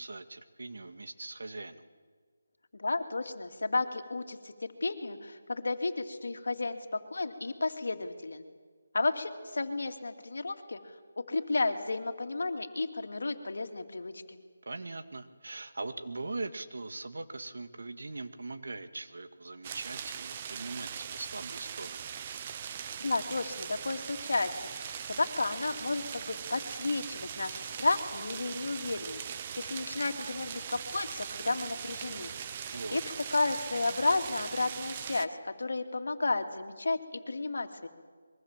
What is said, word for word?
учатся терпению вместе с хозяином? Да, точно. Собаки учатся терпению, когда видят, что их хозяин спокоен и последователен. А вообще совместные тренировки укрепляют взаимопонимание и формируют полезные привычки. Понятно. А вот бывает, что собака своим поведением помогает человеку замечать и понимать свои слабые стороны. Да, точно, такое случается. Собака, она может как бы подсвечивать наши страхи или неуверенность. То есть начинает уже может беспокоиться, когда мы напряжены. И Вот это как. такая своеобразная обратная связь, которая и помогает замечать и принимать свои.